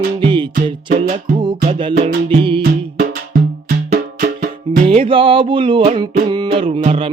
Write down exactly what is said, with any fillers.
చర్చలకు కదలండి. మేధావులు అంటున్నారు నర